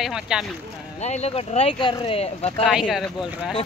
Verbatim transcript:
वहाँ क्या मिलता है? नहीं लोग ट्राई कर रहे हैं, ट्राई कर रहे बोल रहा है।